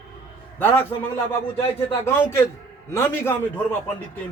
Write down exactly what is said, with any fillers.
दाराक से मंगला बाबू जाए छे ता गांव के नामी गामी ढोरमा पंडित के